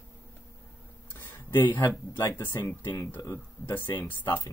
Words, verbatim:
They had like the same thing, the, the same stuffing.